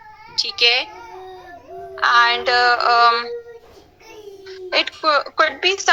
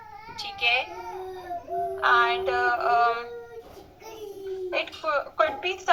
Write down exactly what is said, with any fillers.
ठीक है, and uh, um, it could be